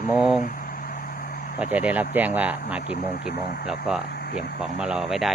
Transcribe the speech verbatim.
โมงก็จะได้รับแจ้งว่ามากี่โมงกี่โมงเราก็เตรียมของมารอไว้ได้